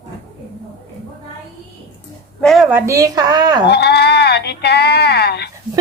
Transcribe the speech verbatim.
แม่สวัสดีค่ะดีจ้า